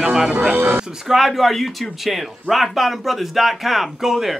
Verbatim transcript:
I'm out of breath. Subscribe to our YouTube channel, rock bottom brothers dot com. Go there.